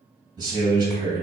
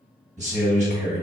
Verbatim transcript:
The sailors carried